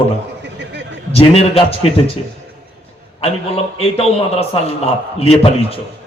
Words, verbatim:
না, জেনের গাছ কেটেছে। আমি বললাম এইটাও মাদ্রাসার লাভ, লিয়ে পালিয়েছ।